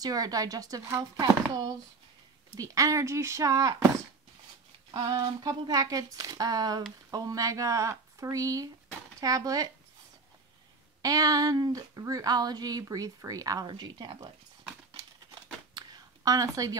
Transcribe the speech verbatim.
Your digestive health capsules, the energy shot, um, a couple packets of omega three tablets, and Rootology Breathe Free allergy tablets. Honestly, the